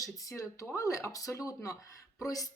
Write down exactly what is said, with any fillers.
Ці ритуали абсолютно прості.